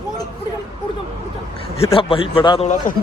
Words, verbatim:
ਇਹ ਤਾਂ ਬਾਈ ਬੜਾ ਰੌਲਾ